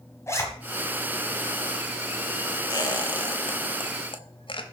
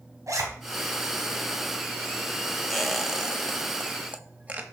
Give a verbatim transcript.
(no speech)